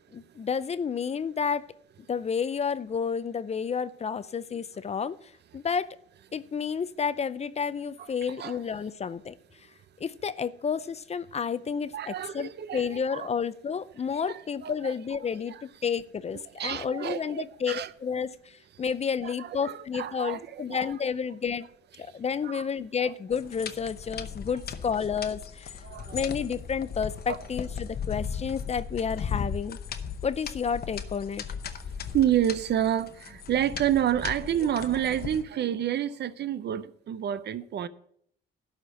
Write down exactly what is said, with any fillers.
doesn't mean that the way you're going, the way your process is wrong, but it means that every time you fail you learn something. If the ecosystem, I think, it's accept failure also, more people will be ready to take risk, and only when they take risk, maybe a leap of faith also, then they will get then we will get good researchers, good scholars, many different perspectives to the questions that we are having. What is your take on it? Yes, uh, like a norm, I think normalizing failure is such a good important point.